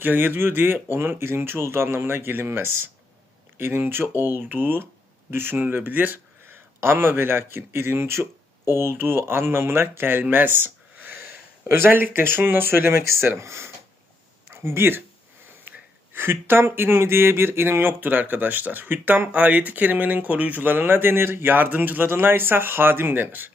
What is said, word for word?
yayılıyor diye onun ilimci olduğu anlamına gelinmez. İlimci olduğu düşünülebilir ama ve lakin ilimci olduğu anlamına gelmez. Özellikle şunu da söylemek isterim. bir. Hüttam ilmi diye bir ilim yoktur arkadaşlar. Hüttam ayeti kerimenin koruyucularına denir, yardımcılarına ise hadim denir.